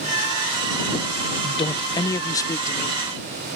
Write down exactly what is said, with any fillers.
Don't any of you speak to me.